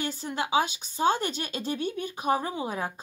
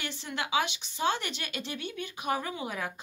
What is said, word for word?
sayesinde aşk sadece edebi bir kavram olarak